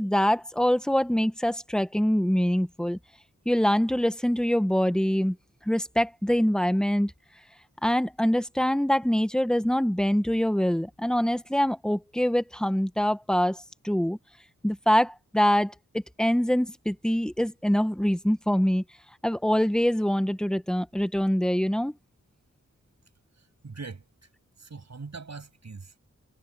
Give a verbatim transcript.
That's also what makes us trekking meaningful. You learn to listen to your body, respect the environment, and understand that nature does not bend to your will. And honestly, I'm okay with Hamta Pass too. The fact that it ends in Spiti is enough reason for me. I've always wanted to return return there, you know? Great. So Hamta Pass it is.